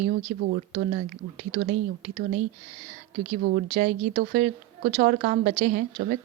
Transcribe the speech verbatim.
हूँ कि वो उठ तो ना उठी तो नहीं उठी तो नहीं क्योंकि वो उठ जाएगी तो फिर कुछ और काम बचे हैं जो मैं